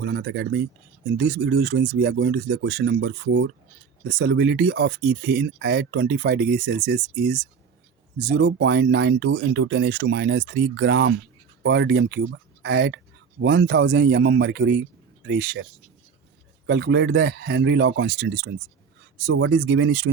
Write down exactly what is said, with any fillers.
Bholanath Academy. In this video, students, we are going to see the question number four. The solubility of ethane at twenty-five degrees Celsius is zero point nine two into ten raised to minus three gram per dm cube at one thousand millimeters mercury pressure. Calculate the Henry law constant, students. So what is given, students?